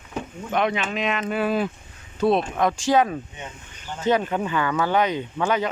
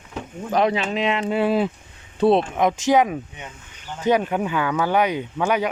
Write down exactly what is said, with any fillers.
เอาอย่างแน่หนึ่งทูบเอาเทียนเทียนขันหามาไล่มาไล่